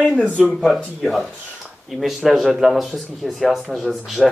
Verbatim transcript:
keine Sympathie hat. I myślę, że dla nas wszystkich jest jasne, że z grzechem